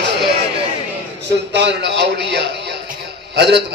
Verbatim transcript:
सुल्तान औलिया हजरत